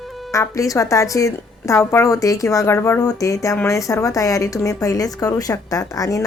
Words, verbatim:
आपली स्वतःची धावपळ होते किंवा गडबड होते, त्यामुळे सर्व तयारी तुम्ही पहिलेच करू शकतात आणि